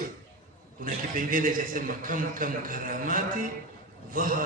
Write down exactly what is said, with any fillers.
kuna kipengele cha sema kam kam karamati dhahara